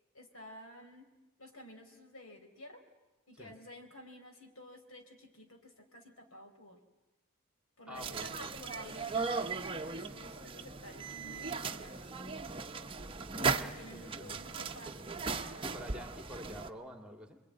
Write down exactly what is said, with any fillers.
están los caminos esos de, de tierra y que sí. A veces hay un camino así todo estrecho, chiquito, que está casi tapado por... por ah, pues. No, no, no, no, voy yo. Por allá, y por allá roban o algo así.